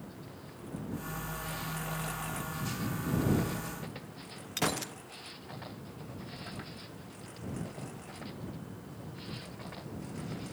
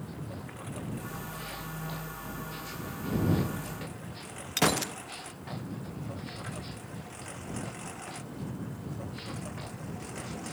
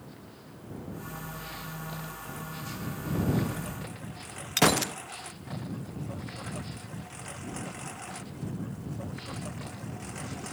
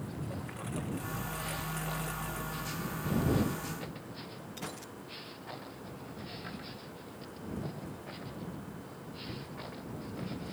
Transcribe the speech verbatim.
(no speech)